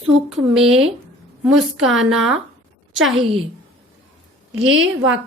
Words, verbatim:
सुख में मुस्काना चाहिए। ये वाक्य